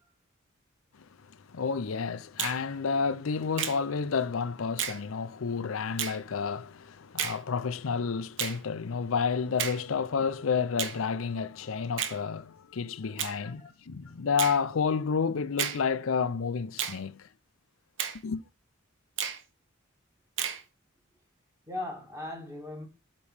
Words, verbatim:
Oh yes, and uh, there was always that one person, you know, who ran like a, a professional sprinter, you know, while the rest of us were uh, dragging a chain of uh, kids behind. The whole group, it looked like a moving snake. Yeah, and remember.